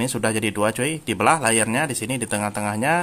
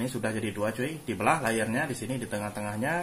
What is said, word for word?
Ini sudah jadi dua cuy, dibelah layarnya di sini di tengah-tengahnya.